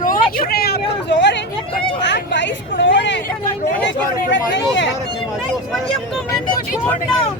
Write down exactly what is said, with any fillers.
रोज रहे आप कमजोर हैं, आप बाईस करोड़ हैं, रोने की जरूरत नहीं है।